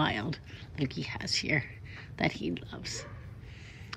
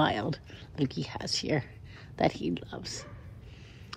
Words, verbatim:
Wild Lucky has here that he loves.